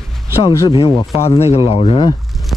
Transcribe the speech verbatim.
上个视频我发的那个老人